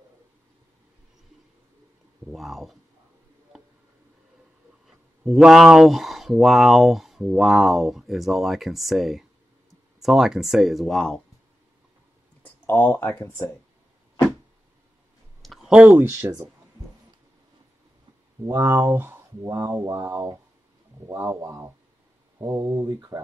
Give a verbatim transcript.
Wow. Wow, wow, wow is all I can say. That's all I can say is wow. That's all I can say. Holy shizzle. Wow, wow, wow, wow, wow. Holy crap.